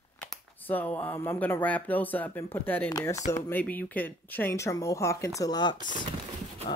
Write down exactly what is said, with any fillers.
So um, I'm going to wrap those up and put that in there. So maybe you could change her mohawk into locks.